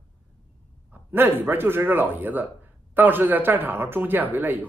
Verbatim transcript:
那里边就是这老爷子当时在战场上中箭回来以